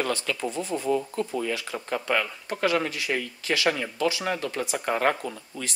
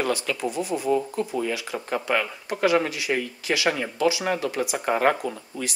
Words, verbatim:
dla sklepu w w w kropka kupujesz kropka p l. Pokażemy dzisiaj kieszenie boczne do plecaka Raccoon